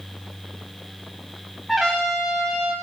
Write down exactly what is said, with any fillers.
(no speech)